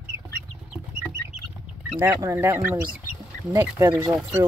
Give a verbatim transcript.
And that one and that one was neck feathers all filled.